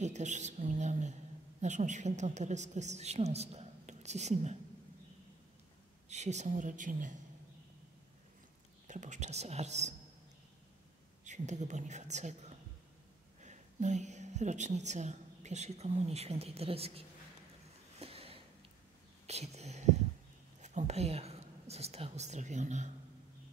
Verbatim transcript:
I też wspominamy naszą świętą Tereskę z Śląska, Dulcissimę. Dzisiaj są urodziny proboszcza z Ars, świętego Bonifacego. No i rocznica pierwszej komunii świętej Tereski, kiedy w Pompejach została uzdrowiona